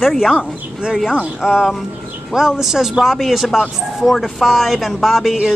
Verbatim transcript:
They're young. They're young. Um, well, this says Robbie is about four to five, and Bobby is